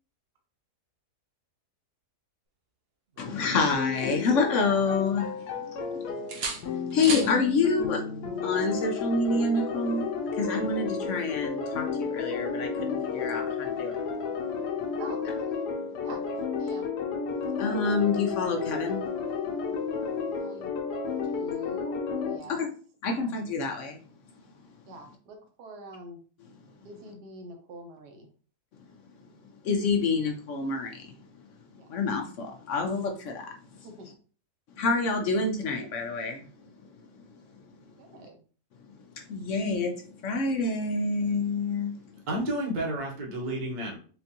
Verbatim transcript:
Hi, hello. Hey, are you on social media, Nicole? Because I wanted to try and talk to you earlier, but I couldn't figure out how to do it. Um, do you follow Kevin? Okay, I can find you that way. Izzy B. Nicole Marie. What a mouthful. I'll go look for that. How are y'all doing tonight, by the way? Yay, it's Friday. I'm doing better after deleting them.